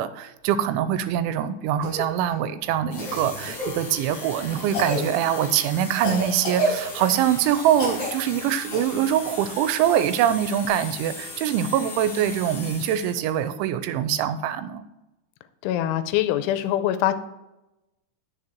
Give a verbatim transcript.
就可能会出现这种，比方说像烂尾这样的一个一个结果，你会感觉，哎呀，我前面看的那些，好像最后就是一个有有一种虎头蛇尾这样的一种感觉，就是你会不会对这种明确式的结尾会有这种想法呢？对啊，其实有些时候会发